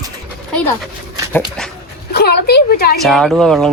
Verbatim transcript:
ചാടുക വെള്ളം